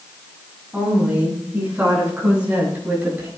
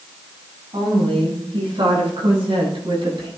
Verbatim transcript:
Only, he thought of Cosette with a